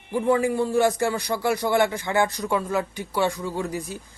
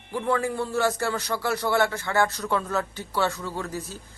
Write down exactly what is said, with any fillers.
Good morning বন্ধুরা, আজকে আমরা সকাল সকাল একটা সাড়ে আটশোর কন্ট্রোলার ঠিক করা শুরু করে দিয়েছি।